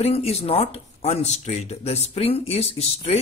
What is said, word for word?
spring is not unstraight. The spring is straight